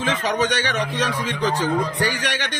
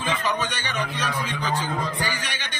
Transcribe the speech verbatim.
সর্ব জায়গায় রক্তদান শিবির করছে, সেই জায়গাতেই